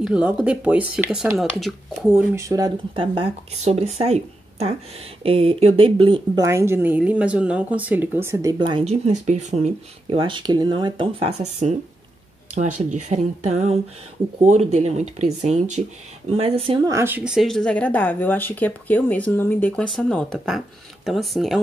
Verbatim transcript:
E logo depois fica essa nota de couro misturado com tabaco que sobressaiu, tá? É, eu dei blind nele, mas eu não aconselho que você dê blind nesse perfume. Eu acho que ele não é tão fácil assim. Eu acho ele diferentão, o couro dele é muito presente, mas assim, eu não acho que seja desagradável, eu acho que é porque eu mesmo não me dei com essa nota, tá? Então, assim, é um